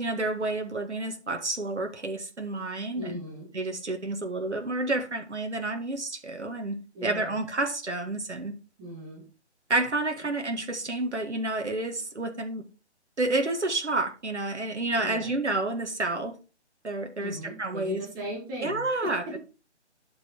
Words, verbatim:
You know, their way of living is a lot slower paced than mine, and Mhm. they just do things a little bit more differently than I'm used to, and they have their Yeah. own customs, and Mhm. I found it kinda interesting, but, you know, it is within it it is a shock, you know, and, you know, as Yeah. you know, in the South, there there's Mhm. different We do the ways. same thing. Yeah,